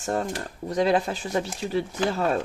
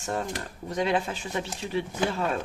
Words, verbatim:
Ça, vous avez la fâcheuse habitude de dire euh,